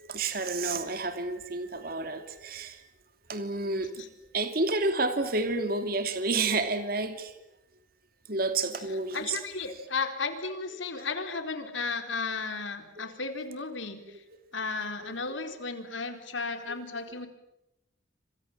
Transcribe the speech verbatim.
I don't know. I haven't think about it. Mm, I think I don't have a favorite movie actually. I like lots of movies. Actually, uh, I think the same. I don't have an uh, uh, a favorite movie. Uh, and always when I'm try, I'm talking